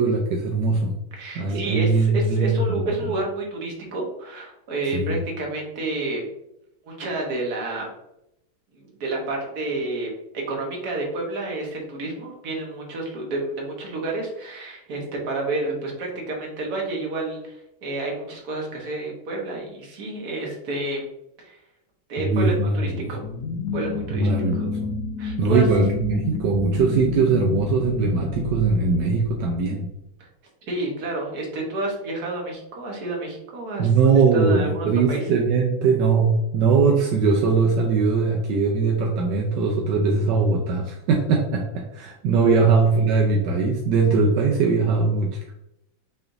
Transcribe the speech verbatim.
La que es hermoso. Ahí, Sí, es, ahí, es, es un, lu- es un lugar muy turístico. Eh, sí, prácticamente mucha de la, de la parte económica de Puebla es el turismo. Vienen muchos lu- de, de muchos lugares este, para ver pues prácticamente el valle. Igual eh, hay muchas cosas que hacer en Puebla y sí, este, eh, sí, Puebla es es muy turístico. maravilloso, Puebla es muy turístico. maravilloso. ¿Tú No, igual has? que en México, muchos sitios hermosos, emblemáticos en, en México también. Sí, claro. Este, ¿tú has viajado a México? ¿Has ido a México? ¿Has estado en No, algún otro país? tristemente no. No, yo solo he salido de aquí de mi departamento dos o tres veces a Bogotá. No he viajado Wow. fuera de mi país. Dentro del país he viajado mucho.